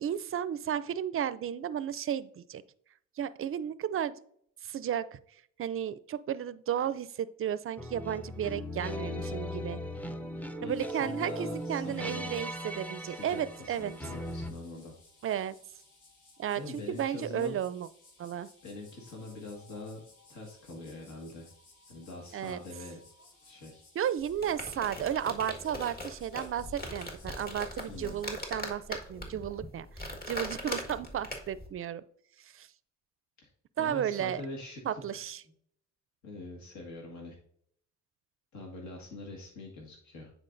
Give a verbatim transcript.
İnsan misafirim geldiğinde bana şey diyecek. Ya evin ne kadar sıcak. Hani çok böyle de doğal hissettiriyor. Sanki yabancı bir yere gelmemişim gibi. Ya böyle kendi, herkesin kendini evinde hissedebileceği. Evet, evet, Diyorsun anladım. evet. Ya Ama çünkü benimki o bence öyle zaman olmalı. benimki sana biraz daha ters kalıyor herhalde. Hani daha sade Evet. ve şey. Yo yine sade. Öyle abartı abartı şeyden bahsetmiyorum. Ben abartı bir Hmm. cıvıllıktan bahsetmiyorum. Cıvıllık ne ya? Cıvıl cıvıldan bahsetmiyorum. Ya Daha ben sade ve böyle şıklık tatlış. e, seviyorum hani. Daha böyle aslında resmi gözüküyor.